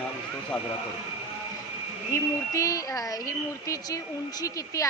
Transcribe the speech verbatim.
हा उत्सव साजरा करतो। ही मूर्ती ही मूर्तीची उंची किती आहे?